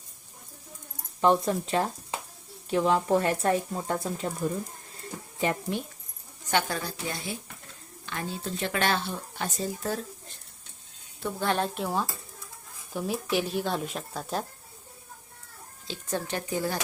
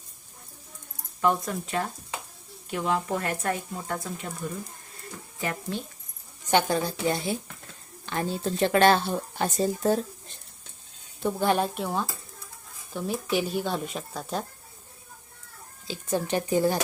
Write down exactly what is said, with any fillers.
पाव चमचा किंवा पोह्याचा एक मोठा चमचा भरून त्यात मी साखर घातली आहे। आणि तुमच्याकडे असेल तर तूप घाला किंवा तुम्ही तेलही घालू शकता। त्यात एक चमचा तेल घाल